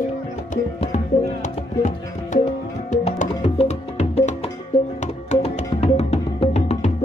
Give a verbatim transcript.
(no speech)